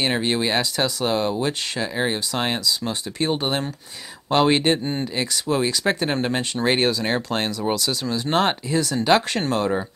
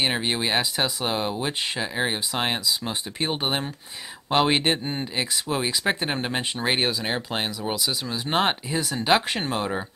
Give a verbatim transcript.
interview, we asked Tesla which uh, area of science most appealed to them. While we didn't, ex well, we expected him to mention radios and airplanes, the world system was not his induction motor